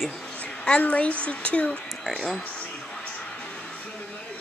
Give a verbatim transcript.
I'm lazy too. Are you?